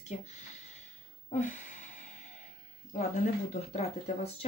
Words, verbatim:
Ладно, не буду тратити вас час.